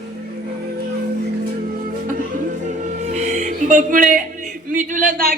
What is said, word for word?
बकुळे, मी तुला